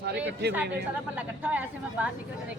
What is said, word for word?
ਸਾਰੇ ਇਕੱਠੇ ਹੋਏ ਨੇ, ਸਾਰਾ ਪੱਲਾ ਇਕੱਠਾ ਹੋਇਆ ਸੀ। ਮੈਂ ਬਾਹਰ ਨਿਕਲ ਕੇ